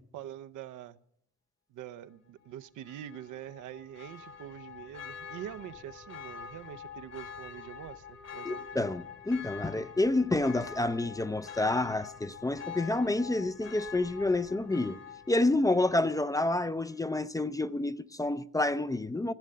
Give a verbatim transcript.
falando da, da, dos perigos, né? Aí enche o povo de medo. E realmente é assim, mano? Realmente é perigoso como a mídia mostra? Então, então, cara, eu entendo a, a mídia mostrar as questões, porque realmente existem questões de violência no Rio. E eles não vão colocar no jornal, ah, hoje de amanhecer um dia bonito de sol de praia no Rio. Não vão